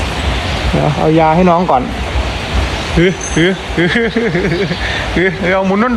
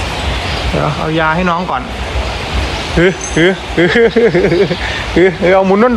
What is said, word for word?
เดี๋ยวเอายาให้น้องก่อนเฮ้ยเฮ้ยเฮ้ยเฮ้ยเอาหมุนนั่น